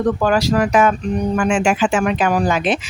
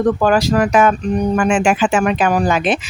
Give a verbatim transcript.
শুধু পড়াশোনাটা মানে দেখাতে আমার কেমন লাগে।